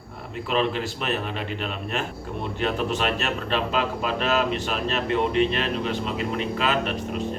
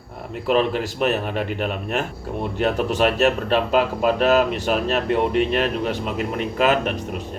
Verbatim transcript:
mikroorganisme yang ada di dalamnya. Kemudian tentu saja berdampak kepada misalnya B O D-nya juga semakin meningkat dan seterusnya.